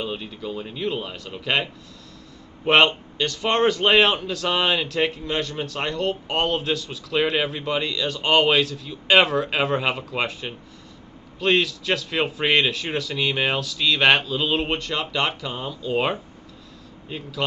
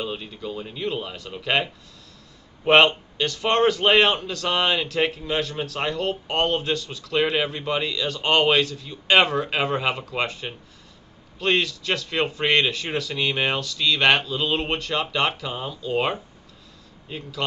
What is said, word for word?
ability to go in and utilize it, okay? Well, as far as layout and design and taking measurements, I hope all of this was clear to everybody. As always, if you ever, ever have a question, please just feel free to shoot us an email, steve at little little woodshop dot com, or you can call